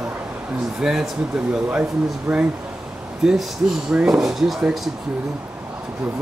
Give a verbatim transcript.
an advancement of your life in this brain. This, this brain is just executed to provide